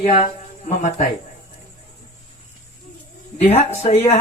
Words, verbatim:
iya mamatay. Diha sa iya